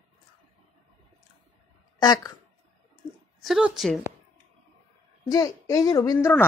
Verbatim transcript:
এক সেটা হচ্ছে যে এই যে রবীন্দ্রনাথ